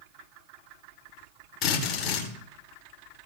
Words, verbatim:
(no speech)